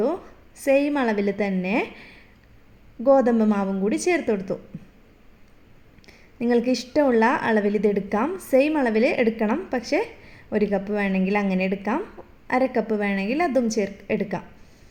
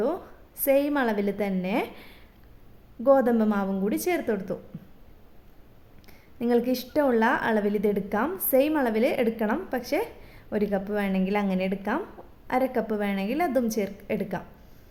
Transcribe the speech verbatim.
Same അളവിൽ തന്നെ ഗോതമ്പ് മാവും കൂടി ചേർത്ത് കൊടുത്തു. നിങ്ങൾക്ക് ഇഷ്ടമുള്ള അളവിൽ ഇതെടുക്കാം. സെയിം അളവിൽ എടുക്കണം, പക്ഷേ ഒരു കപ്പ് വേണമെങ്കിൽ അങ്ങനെ എടുക്കാം, അര കപ്പ് വേണമെങ്കിൽ അതും ചേർ എടുക്കാം.